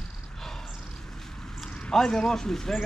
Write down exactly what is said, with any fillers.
Ajde, Rošmic, vega.